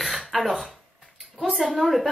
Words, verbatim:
Alors, concernant le